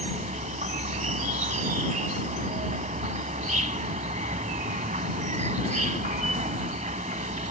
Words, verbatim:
(no speech)